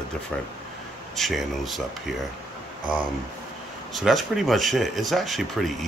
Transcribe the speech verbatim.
different channels up here. Um, so that's pretty much it. It's actually pretty easy.